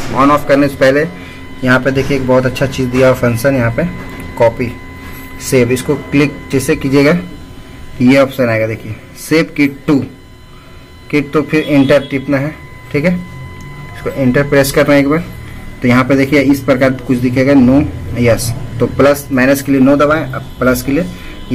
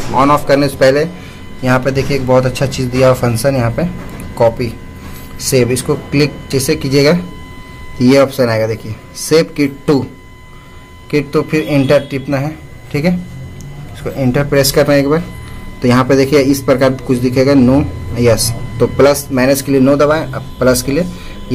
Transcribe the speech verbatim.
On off करने से पहले यहाँ पे देखिए एक बहुत अच्छा चीज़ दिया हुआ फंक्शन, यहाँ पे कॉपी सेव, इसको क्लिक जैसे कीजिएगा ये ऑप्शन आएगा, देखिए सेव किट टू किट, तो फिर इंटर टिपना है, ठीक है। इसको इंटर प्रेस करना है एक बार, तो यहाँ पे देखिए इस प्रकार कुछ दिखेगा, नो यस, तो प्लस माइनस के लिए नो दबाएं, अब प्लस के लिए